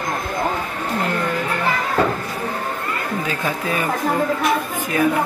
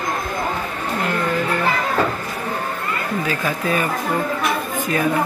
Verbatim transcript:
और दिखाते हैं आपको सियारा।